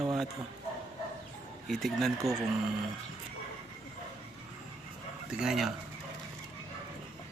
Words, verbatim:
Ito. Itignan ko kung tignan nyo